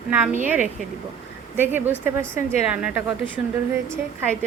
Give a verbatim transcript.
নামিয়ে রেখে দিব। দেখে বুঝতে পারছেন যে রান্নাটা কত সুন্দর হয়েছে। খাইতে